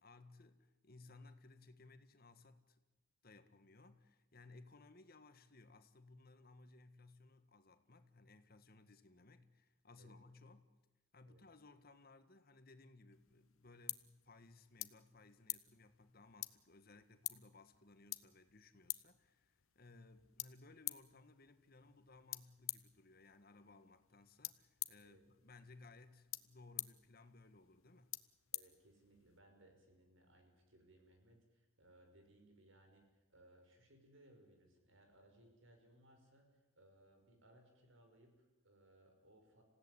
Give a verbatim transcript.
Artı insanlar kredi çekemediği için alsat da yapamıyor. Yani ekonomi yavaşlıyor. Aslında bunların amacı enflasyonu azaltmak. Hani enflasyonu dizginlemek. Asıl evet. amaç o. Yani bu tarz ortamlarda hani dediğim gibi böyle faiz, mevduat faizine yatırım yapmak daha mantıklı. Özellikle kur da baskılanıyorsa ve düşmüyorsa. Ee, hani böyle bir ortamda benim planım bu daha mantıklı gibi duruyor. Yani araba almaktansa e, bence gayet doğru bir plan böyle olur değil mi? Evet, kesinlikle ben de seninle aynı fikirdeyim Mehmet. Ee, dediğin gibi yani e, şu şekilde de yapabilirsin. Eğer araca ihtiyacın varsa e, bir araç kiralayıp e, o